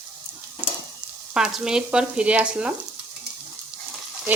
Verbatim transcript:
পাঁচ মিনিট পর ফিরে আসলাম।